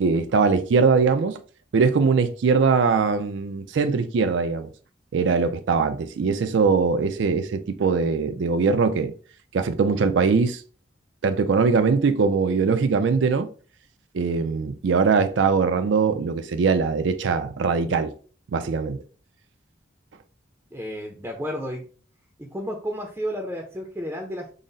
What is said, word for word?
que estaba a la izquierda, digamos, pero es como una izquierda, mm, centro-izquierda, digamos, era lo que estaba antes. Y es eso, ese, ese tipo de, de gobierno que, que afectó mucho al país, tanto económicamente como ideológicamente, ¿no? Eh, y ahora está gobernando lo que sería la derecha radical, básicamente. Eh, de acuerdo. ¿Y, y cómo, cómo ha sido la reacción general de la,